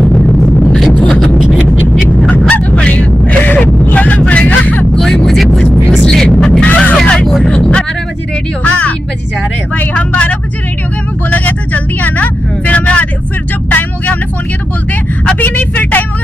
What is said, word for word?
कोई मुझे कुछ पूछ ले, बारह बजे रेडी हो गए, तीन बजे जा रहे हैं भाई। हम बारह बजे रेडी हो गए, हमें बोला गया था जल्दी आना, फिर हमें फिर जब टाइम हो गया हमने फोन किया तो बोलते हैं अभी नहीं, फिर टाइम हो गया।